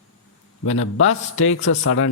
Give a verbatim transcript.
When a bus takes a sudden